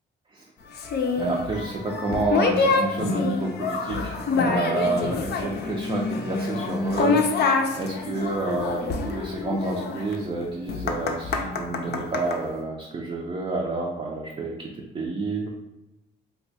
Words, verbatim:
Sì. E après, je sais pas comment Muy ça bien. fonctionne au niveau politique. Vale. Euh, quelle pression a été placée sur eux? ¿Cómo estás? Est-ce que, euh, que ces grandes entreprises euh, disent euh, si vous ne me donnez pas euh, ce que je veux, alors euh, je vais quitter le pays?